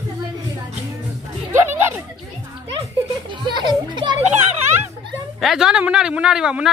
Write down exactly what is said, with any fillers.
ஏய் ஜோனே முன்னாடி முன்னாடி வா முன்னாடி